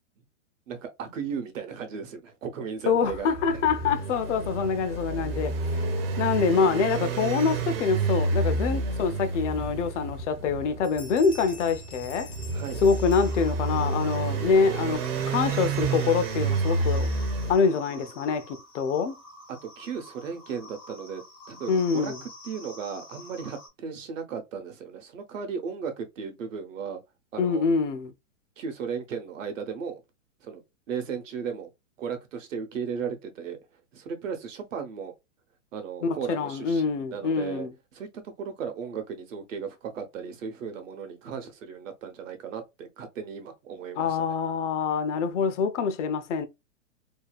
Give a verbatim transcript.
なんか悪友みたいな感じですよね、国民そう暫定が。そうそうそう、そんな感じ、そんな感じで。なんでまあね、だから東欧の人っていうのはそう、だから文、そのさっきあのりょうさんのおっしゃったように、多分文化に対してはい。すごくなんていうのかな、あのね、あの感謝をする心っていうのがすごくあるんじゃないですかね、きっと。あと旧ソ連圏だったので、多う分娯楽ん。っていうのがあんまり発展しなかったんですよね。その代わり音楽っていう部分は、あうんうの、ん。旧ソ連圏の間でも、その冷戦中でも娯楽として受け入れられてて、それプラスショパンもあのもポーちろん。うランド出身ん。なうので、ん。そういったところから音楽に造形が深かったり、そういう風なものに感謝するようになったんじゃないかなって勝手に今思いましたね。ああ、なるほど、そうかもしれません。